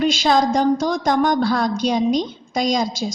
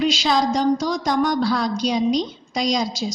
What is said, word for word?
పురుషార్థంతో తమ భాగ్యాన్ని తయారు చేస్తారు.